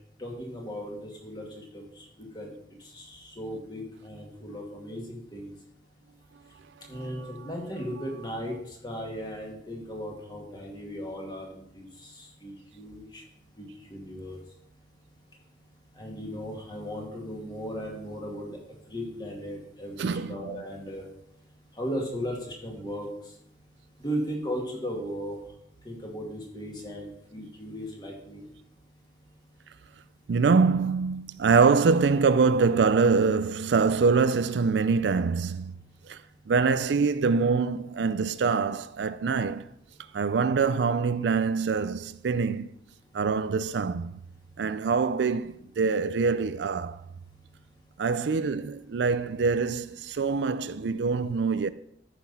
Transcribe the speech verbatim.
Talking about the solar systems because it's so big and full of amazing things. And sometimes I look at night sky and think about how tiny we all are in this huge, huge universe. And you know, I want to know more and more about the every planet, every star, and uh, how the solar system works. Do you think also the uh, think about the space and feel curious like me? You know, I also think about the color of so- solar system many times. When I see the moon and the stars at night, I wonder how many planets are spinning around the sun and how big they really are. I feel like there is so much we don't know yet.